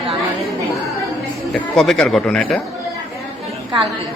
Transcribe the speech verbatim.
কবেকার ঘটনা এটা? কালকে।